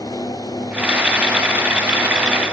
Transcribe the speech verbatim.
(no speech)